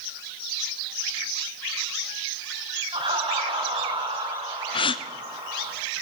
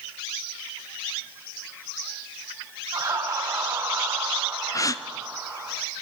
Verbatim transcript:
(no speech)